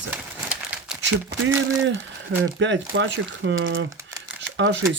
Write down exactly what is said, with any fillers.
чотири п'ять пачок А шістдесят